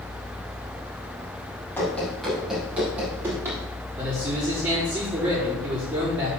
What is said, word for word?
But as soon as his hand seized the railing, he was thrown back